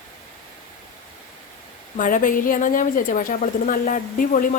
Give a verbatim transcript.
മഴ പെയ്യില്ല എന്നാണ് ഞാൻ വിചാരിച്ചത്. പക്ഷെ അപ്പോഴത്തേന് നല്ല അടിപൊളി